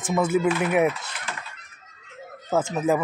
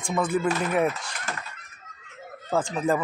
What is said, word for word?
पाच मजली बिल्डिंग आहेत. पाच मजल्या